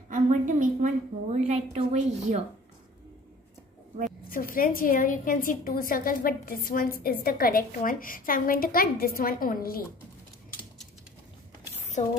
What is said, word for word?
I'm going to make one hole right over here. So friends, here you can see two circles, but this one is the correct one. So I'm going to cut this one only. So